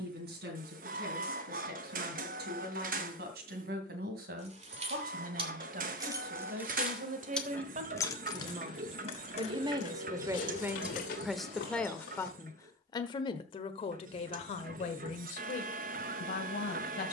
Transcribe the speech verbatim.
Even stones of the terrace, the steps around it too were lagging, botched and broken also. What in the name of delicacy are those things on the table in front of us? He demanded. When Eumaeus with Rachel Ranger pressed the play-off button, and for a minute the recorder gave a high, wavering squeak. By wire flash